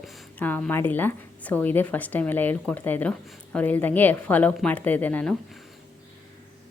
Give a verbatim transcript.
ಮಾಡಿಲ್ಲ. ಸೊ ಇದೇ first time ಎಲ್ಲ ಹೇಳ್ಕೊಡ್ತಾಯಿದ್ರು. ಅವ್ರು ಹೇಳ್ದಂಗೆ ಫಾಲೋ ಅಪ್ ಮಾಡ್ತಾಯಿದ್ದೆ ನಾನು.